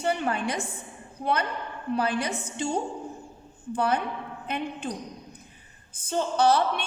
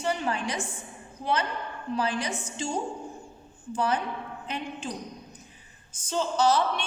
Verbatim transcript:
one minus one minus two, one and two. So आपने